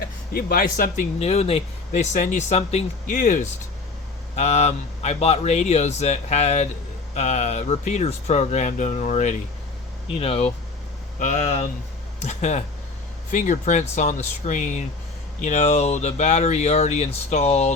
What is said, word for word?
You buy something new and they, they send you something used. Um, I bought radios that had uh, repeaters programmed on them already. You know, um, fingerprints on the screen. You know, the battery already installed.